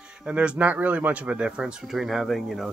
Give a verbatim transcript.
And there's not really much of a difference between having, you know,